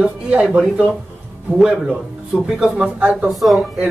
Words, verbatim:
Y hay bonitos pueblos. Sus picos más altos son el